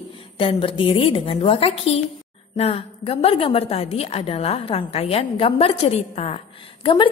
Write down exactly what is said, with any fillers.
dan berdiri dengan dua kaki. Nah, gambar-gambar tadi adalah rangkaian gambar cerita. Gambar